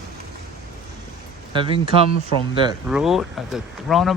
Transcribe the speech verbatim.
Having come from that road at the roundabout